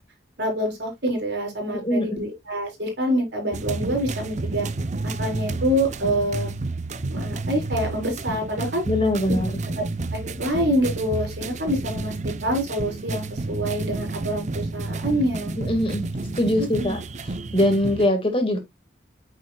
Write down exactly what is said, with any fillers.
problem solving gitu ya, sama Mhm mhm. kredibilitas. Jadi kan minta bantuan juga bisa mencegah masalahnya itu, eee, ma tadi kayak membesar, padahal kan Benar punya benar. pendekatan efektif lain gitu, sehingga kan bisa memastikan solusi yang sesuai dengan aturan perusahaannya. Mhm mhm. Setuju sih, Mhm. Kak. Dan kayak kita jug